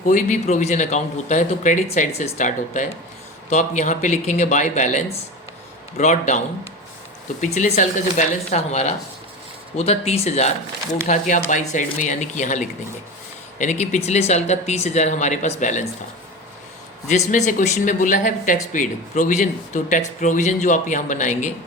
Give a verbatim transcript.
कोई भी provision account होता है तो क्रेडिट साइड से स्टार्ट होता है। तो आप यहाँ पे लिखेंगे बाय बैलेंस ब्रॉट डाउन। तो पिछले साल का जो बैलेंस था हमारा वो था तीस हज़ार, वो उठा के आप बाई साइड में यानी कि यहाँ लिख देंगे। यानी कि पिछले साल का तीस हज़ार हमारे पास बैलेंस था, जिसमें से क्वेश्चन में बोला है टैक्स पेड प्रोविज़न। तो टैक्स प्रोविज़न जो आप यहाँ बनाएंगे